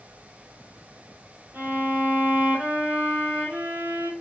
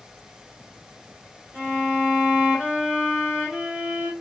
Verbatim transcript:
(no speech)